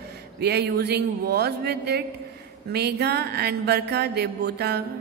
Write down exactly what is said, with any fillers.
We are using was with it. Megha and Barkha, they both are